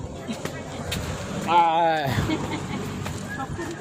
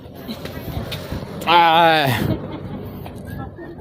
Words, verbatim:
อ่า